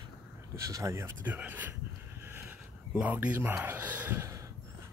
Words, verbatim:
This is how you have to do it. Log these miles.